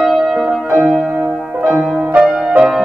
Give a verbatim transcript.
(no speech)